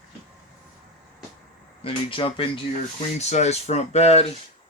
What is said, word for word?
Then you jump into your queen size front bed.